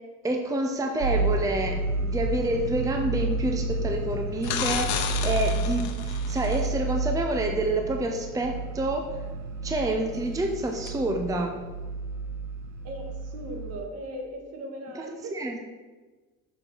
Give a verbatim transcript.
È consapevole di avere due gambe in più rispetto alle formiche e di sai, essere consapevole del proprio aspetto. C'è un'intelligenza assurda. È assurdo, è, è fenomenale. Pazzesco.